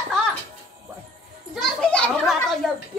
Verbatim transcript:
जल्दी जा हमरा तो